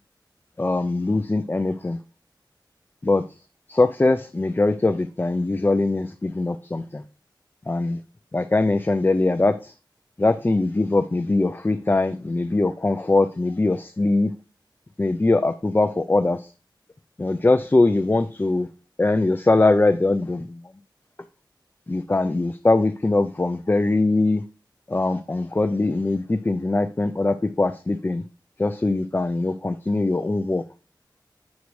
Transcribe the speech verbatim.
um, losing anything. But success, majority of the time, usually means giving up something. And like I mentioned earlier, that that thing you give up may be your free time, it may be your comfort, it may be your sleep, it may be your approval for others. You know, just so you want to earn your salary at the end of the month, you can you start waking up from very um, ungodly, you know, deep in the night when other people are sleeping, just so you can you know continue your own work.